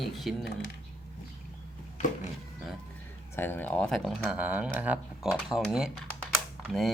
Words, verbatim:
อีกชิ้นหนึ่งนี่นะใส่ตรงไหนอ๋อใส่ตรงหางนะครับประกอบเข้าอย่างนี้นี่